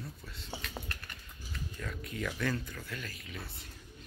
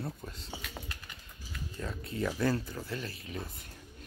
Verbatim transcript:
Bueno, pues ya aquí adentro de la iglesia